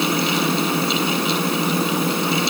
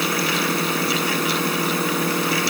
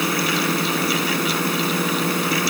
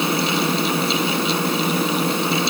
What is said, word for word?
(no speech)